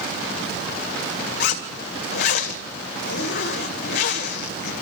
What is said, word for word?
(no speech)